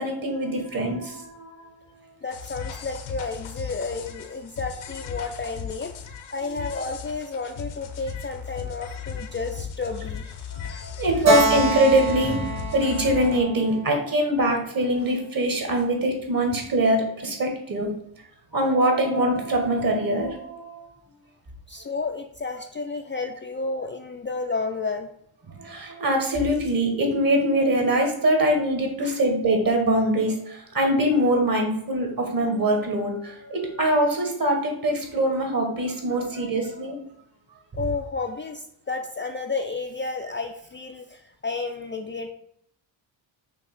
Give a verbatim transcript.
connecting with the friends. That sounds like uh, ex- uh, exactly what I need. I have always wanted to take some time off to just uh, be. It was incredibly rejuvenating. I came back feeling refreshed and with a much clearer perspective on what I want from my career. So it's actually helped you in the long run. Absolutely, it made me realize that I needed to set better boundaries and be more mindful of my workload. It I also started to explore my hobbies more seriously. Oh, hobbies. That's another area I feel I am neglecting.